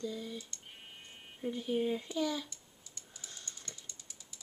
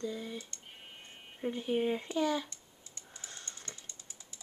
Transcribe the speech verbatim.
the right here, yeah.